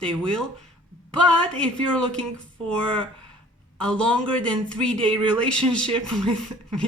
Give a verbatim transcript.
they will. But if you're looking for a longer than three day relationship with